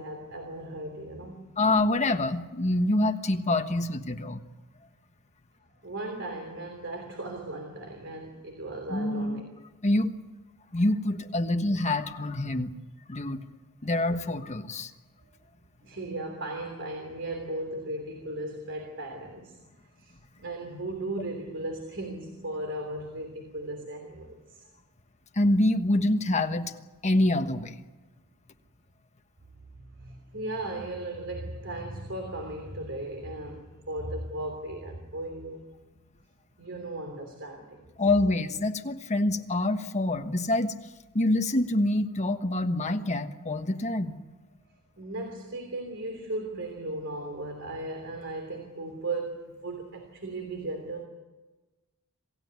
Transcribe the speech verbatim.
I've ever heard, you know. Uh, whatever. Mm, you have tea parties with your dog. One time, and that was one time, and it was ironic. You you put a little hat on him, dude. There are photos. Yeah, fine, fine. We are both ridiculous pet parents and who do ridiculous things for our ridiculous animals. And we wouldn't have it any other way. Yeah, yeah, like thanks for coming today um, for the coffee and for you, you know, understanding. Always. That's what friends are for. Besides, you listen to me talk about my cat all the time. Next weekend, you should bring Luna over. I and I think Cooper would actually be gentle.